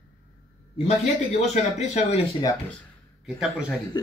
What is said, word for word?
Imagínate que vos a la presa ves la presa, que está por salir.